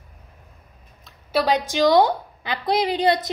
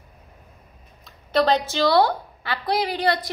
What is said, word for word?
तो बच्चों, आपको ये वीडियो अच्छी